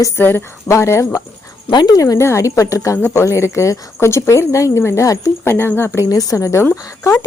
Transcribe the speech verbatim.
sir வர வண்டியில் வந்து அடிபட்டிருக்காங்க போல இருக்கு, கொஞ்சம் பேர் தான் இங்கே வந்து அட்மிட் பண்ணாங்க அப்படின்னு சொன்னதும் கார்த்திக்